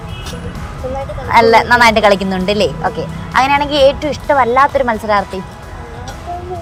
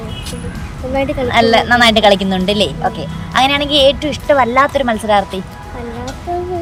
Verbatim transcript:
നല്ല നന്നായിട്ട് കളിക്കുന്നുണ്ട് അല്ലേ? ഓക്കെ, അങ്ങനെയാണെങ്കിൽ ഏറ്റവും ഇഷ്ടമല്ലാത്തൊരു മത്സരാർത്ഥി?